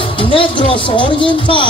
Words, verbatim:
Negros Oriental.